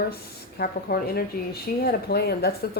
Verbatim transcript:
Capricorn energy, she had a plan. That's the